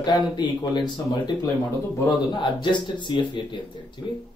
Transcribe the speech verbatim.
Fraternity equivalents ನ multiply ಮಾಡೋದು ಬರೋದನ್ನ adjusted C F A T ಅಂತ ಹೇಳ್ತೀವಿ.